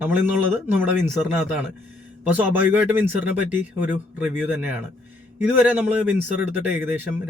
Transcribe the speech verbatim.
നമ്മളിന്നുള്ളത് നമ്മുടെ വിൻസറിനകത്താണ്. അപ്പോൾ സ്വാഭാവികമായിട്ട് വിൻസറിനെ പറ്റി ഒരു റിവ്യൂ തന്നെയാണ്. ഇതുവരെ നമ്മൾ വിൻസർ എടുത്തിട്ട് ഏകദേശം